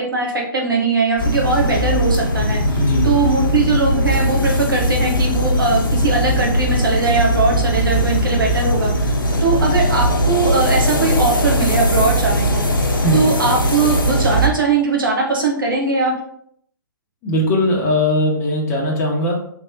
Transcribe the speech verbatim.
इतना इफेक्टिव नहीं है या फिर ये और बेटर हो सकता है, तो मोस्टली जो लोग हैं वो प्रेफर करते हैं कि वो आ, किसी अलग कंट्री में चले जाए या अब्रॉड चले जाए, तो इनके लिए बेटर होगा। तो अगर आपको आ, ऐसा कोई ऑफर मिले अब्रॉड जाने का, तो आप वो जाना चाहेंगे, वो जाना पसंद करेंगे आप? बिल्कुल, अ, मैं जाना चाहूँगा।